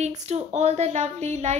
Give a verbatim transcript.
Thanks to all the lovely light